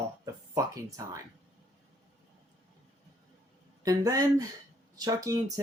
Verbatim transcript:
all the fucking time. And then Chucky and Tim